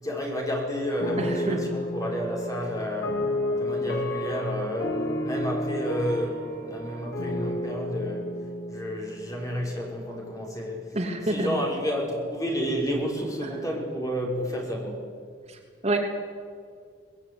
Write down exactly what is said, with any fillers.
Qui arrive à garder, heu, la motivation pour aller à la salle, heu, de manière régulière, heu, même après, heu, bah, même après une longue période, heu, je j'ai jamais réussi à comprendre comment ces ces gens arrivaient à trouver les les ressources mentales pour, heu, pour faire ça, quoi. Ouais.